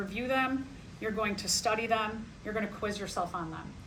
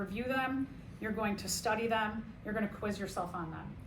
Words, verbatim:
review them, you're going to study them, you're going to quiz yourself on them.